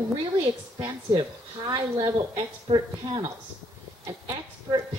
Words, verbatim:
really expensive, high-level expert panels. An expert